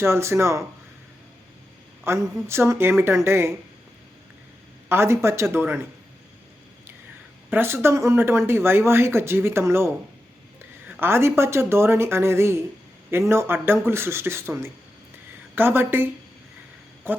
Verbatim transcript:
చాల్సిన అంశం ఏమిటంటే ఆధిపత్య ధోరణి. ప్రస్తుతం ఉన్నటువంటి వైవాహిక జీవితంలో ఆధిపత్య ధోరణి అనేది ఎన్నో అడ్డంకులు సృష్టిస్తుంది. కాబట్టి